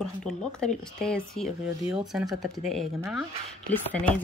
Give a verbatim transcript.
ورحمه الله. كتاب الاستاذ في الرياضيات سنه سته ابتدائي يا جماعه، لسه نازل